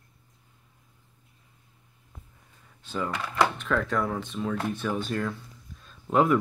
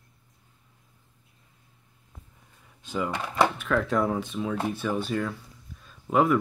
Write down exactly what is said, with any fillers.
So let's crack down on some more details here. Love the